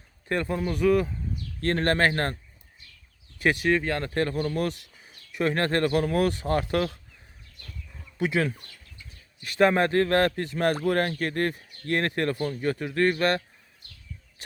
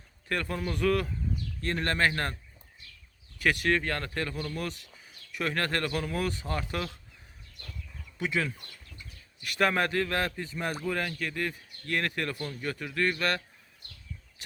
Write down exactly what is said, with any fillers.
Telefonumuzu yenileməklə keçib, yəni telefonumuz, köhnə telefonumuz artıq bugün işləmədi və biz məcburən gedib yeni telefon götürdük və